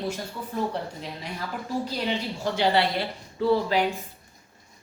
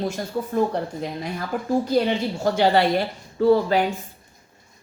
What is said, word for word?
Emotions को flow करते रहना है। यहाँ पर टू की एनर्जी बहुत ज़्यादा आई है, टू ऑफ बैंड्स,